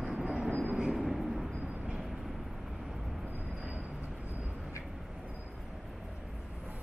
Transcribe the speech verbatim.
(no speech)